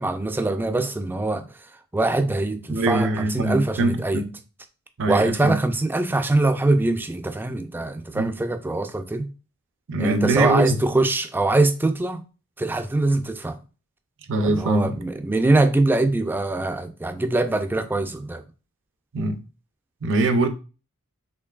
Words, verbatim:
مع الناس الأغنياء بس، إن هو واحد هيدفع لك ايوه خمسين ألف فاهم عشان فهمت. يتأيد، ايوه وهيدفع لك فهمت. خمسين ألف عشان لو حابب يمشي. أنت فاهم؟ أنت أنت فاهم الفكرة بتبقى واصلة لفين؟ يعني أنت الدنيا سواء عايز باظت. تخش أو عايز تطلع، في الحالتين لازم تدفع. ايوه فاللي هو فاهم. م- منين هتجيب لعيب يبقى، هتجيب لعيب بعد كده كويس قدام. مم. ما هي بقول